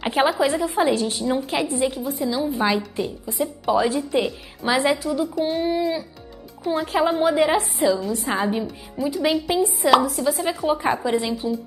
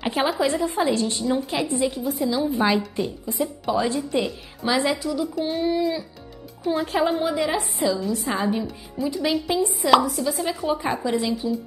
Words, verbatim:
Aquela coisa que eu falei, gente, não quer dizer que você não vai ter. Você pode ter, mas é tudo com... com aquela moderação, sabe? Muito bem pensando. Se você vai colocar, por exemplo, um